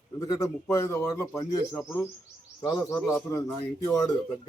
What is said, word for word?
ఎందుకంటే ముప్పై ఐదో వార్డులో పనిచేసినప్పుడు చాలాసార్లు ఆపినది. నా ఇంటి వార్డు దగ్గర